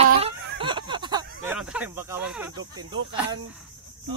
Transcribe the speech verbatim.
Meron tayong bakawang tindok-tindukan.